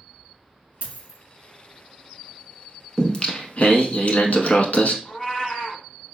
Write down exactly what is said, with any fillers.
Hej, jag gillar inte att pratas.